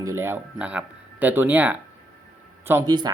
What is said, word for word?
อยู่แล้วนะครับแต่ตัวเนี้ยช่องที่สาม